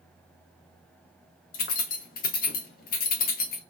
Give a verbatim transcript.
(no speech)